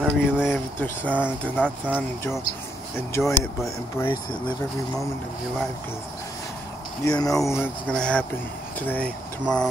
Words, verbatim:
Wherever you live, if there's sun, if there's not sun, enjoy, enjoy it, but embrace it. Live every moment of your life, because you don't know what's going to happen today, tomorrow.